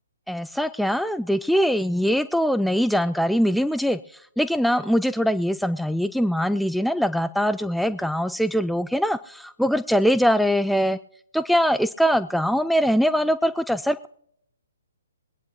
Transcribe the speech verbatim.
ऐसा क्या? देखिए, ये तो नई जानकारी मिली मुझे। लेकिन ना मुझे थोड़ा ये समझाइए कि मान लीजिए ना लगातार जो है गाँव से जो लोग हैं ना, वो अगर चले जा रहे हैं, तो क्या इसका गाँव में रहने वालों पर कुछ असर